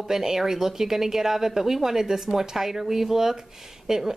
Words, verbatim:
and airy look you're going to get of it, but we wanted this more tighter weave look. It,